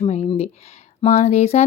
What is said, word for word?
మైంది. మన దేశానికి